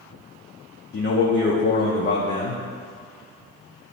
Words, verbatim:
Do you know what we were quarreling about then?